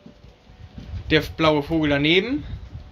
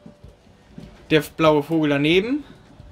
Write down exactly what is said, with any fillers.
Der blaue Vogel daneben.